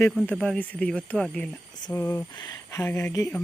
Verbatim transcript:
ಬೇಕು ಅಂತ ಭಾವಿಸಿದೆ, ಇವತ್ತೂ ಆಗಲಿಲ್ಲ. ಸೊ ಹಾಗಾಗಿ